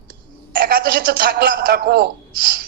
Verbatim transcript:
একাদশী তো থাকলাম কাকু।